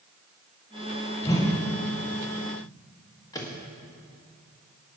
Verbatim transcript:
(no speech)